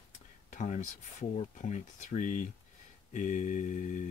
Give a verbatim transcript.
times four point three is